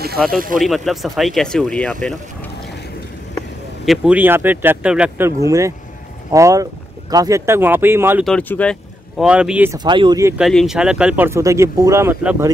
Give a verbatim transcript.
दिखाता हूँ थोड़ी मतलब सफाई कैसे हो रही है यहाँ पे ना। ये पूरी यहाँ पे ट्रैक्टर व्रैक्टर घूम रहे हैं और काफ़ी हद तक वहाँ पे ही माल उतर चुका है और अभी ये सफाई हो रही है। कल इंशाल्लाह कल परसों तक ये पूरा मतलब भर